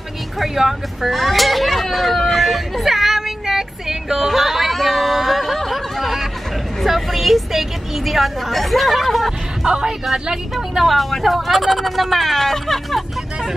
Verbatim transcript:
Maging choreographer sa aming next single. Oh my God! So please take it easy on us. Oh my God, lagi kaming nawawan. So ano na naman?